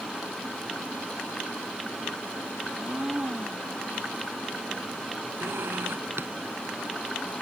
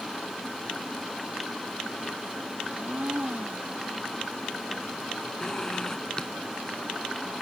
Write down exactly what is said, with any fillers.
(no speech)